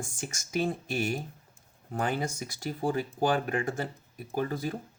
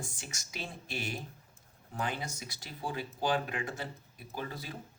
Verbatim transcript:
sixteen a minus sixty-four require greater than equal to zero.